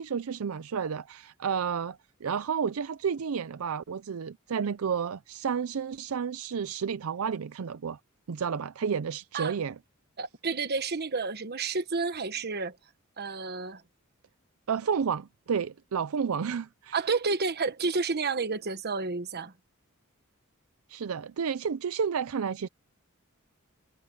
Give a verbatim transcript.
那时候确实蛮帅的。呃，然后我记得他最近演的吧，我只在那个《三生三世十里桃花》里面看到过，你知道了吧？他演的是折颜。呃，对对对，是那个什么师尊还是呃呃，凤凰，对，老凤凰。啊？对对对，他这就是那样的一个角色，我有印象。是的，对，现就现在看来，其实。